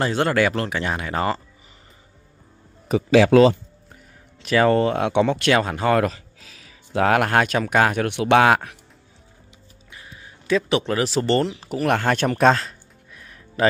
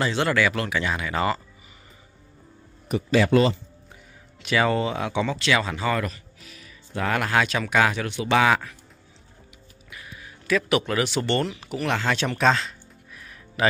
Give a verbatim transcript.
Đây rất là đẹp luôn cả nhà này, đó. Cực đẹp luôn. Treo có móc treo hẳn hoi rồi. Giá là hai trăm k cho đơn số ba. Tiếp tục là đơn số bốn cũng là hai trăm k. Đây.